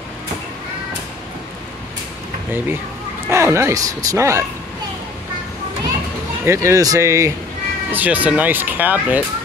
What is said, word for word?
Maybe. Oh, nice. It's not. It is a, it's just a nice cabinet.